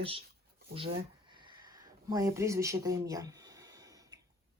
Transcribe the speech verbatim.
теж вже має прізвище та ім'я.